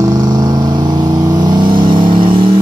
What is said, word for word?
(no speech)